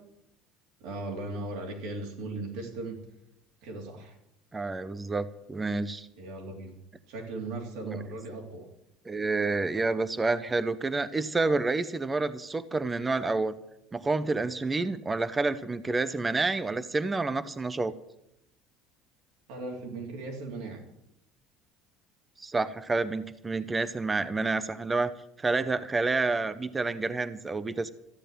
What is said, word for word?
اه الله ينور عليك، هي السمول انتستين. كده صح. اه بالظبط ماشي. يلا بينا، شكل المنافسة المرة دي كويس. أقوى. آه يلا سؤال حلو كده، ايه السبب الرئيسي لمرض السكر من النوع الأول؟ مقاومة الأنسولين ولا خلل في البنكرياس المناعي ولا السمنة ولا نقص النشاط؟ خلل في البنكرياس المناعي. صح، خلل بنك- في البنكرياس المع- المناعي، صح، اللي هو خلايا خلايا بيتا لانجرهانز أو بيتا